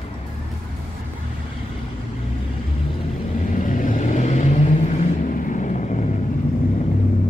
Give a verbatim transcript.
(no speech)